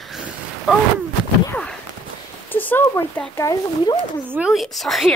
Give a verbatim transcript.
Um, yeah. To celebrate that, guys, we don't really, sorry,